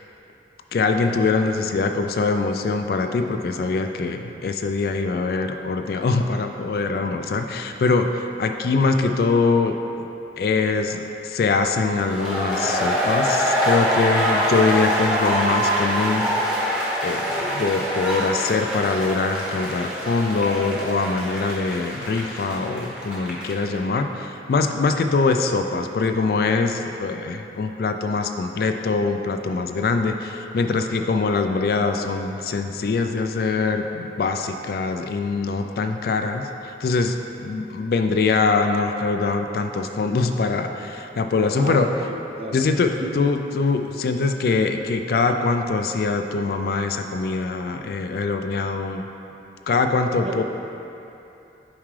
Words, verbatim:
Que alguien tuviera necesidad causaba emoción para ti porque sabías que ese día iba a haber horneado para poder almorzar. Pero aquí más que todo es, se hacen algunas sopas. Creo que yo diría que es lo más común eh, de poder hacer para lograr recaudar fondos o a manera de rifa o como le quieras llamar. Más, más que todo es sopas, porque como es eh, un plato más completo, un plato más grande, mientras que como las baleadas son sencillas de hacer, básicas y no tan caras, entonces vendría a no recaudar tantos fondos para la población, pero yo siento, tú, tú sientes que, que cada cuánto hacía tu mamá esa comida, eh, el horneado, cada cuánto... po-